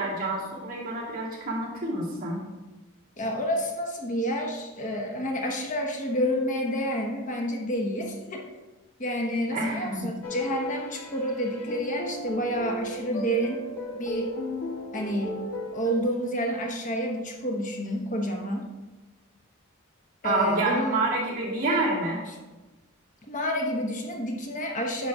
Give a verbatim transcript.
Cansu, burayı bana birazcık anlatır mısın? Ya orası nasıl bir yer? Ee, hani aşırı aşırı görünmeye değer mi? Bence değil. Yani nasıl biliyor musun? Cehennem çukuru dedikleri yer işte bayağı aşırı derin bir hani olduğumuz yerden aşağıya bir çukur düşünün kocaman. Aa, Ee, yani onun mağara gibi bir yer mi? mağara gibi düşünün dikine aşağı